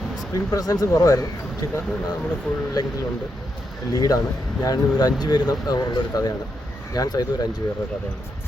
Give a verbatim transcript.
Screen presence കുറവായിരുന്നു. ചിത്രം നമ്മൾ ഫുൾ ലെങ്തിലുണ്ട്, ലീഡാണ്. ഞാൻ ഒരു അഞ്ച് പേര് ഉള്ളൊരു കഥയാണ്. ഞാൻ ചെയ്ത ഒരു അഞ്ച് പേരുടെ കഥയാണ്.